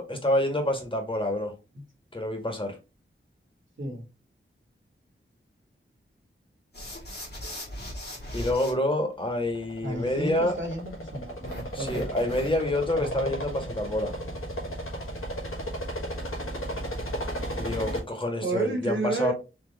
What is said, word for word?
Estaba yendo para Santa Pola, bro. Que lo vi pasar. Sí. Y luego, bro, hay Ay, media... Sí, hay media, vi otro que estaba yendo para Santa Pola. Y digo, ¿qué cojones, tío? Ya han pasado